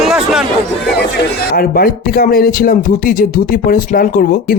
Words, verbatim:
গঙ্গা স্নান করবো। আর বাড়ির থেকে আমরা এনেছিলাম ধুতি, যে ধুতি পরে স্নান করব।